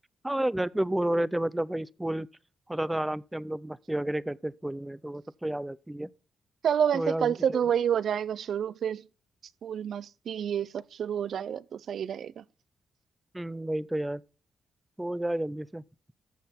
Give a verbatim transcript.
हाँ मतलब घर पे बोर हो रहे थे, मतलब वही स्कूल होता था, आराम से हम लोग मस्ती वगैरह करते स्कूल में, तो वो सब तो याद आती है। चलो तो वैसे यार कल से तो वही हो जाएगा शुरू फिर, स्कूल मस्ती ये सब शुरू हो जाएगा तो सही रहेगा। हम्म, वही तो यार, हो जाए जल्दी से।